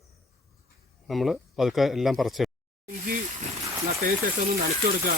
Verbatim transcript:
നമ്മൾ പതുക്കെ എല്ലാം പറിച്ച് ഇഞ്ചി നട്ടതിന് ശേഷം ഒന്ന് നനച്ചു കൊടുക്കുക.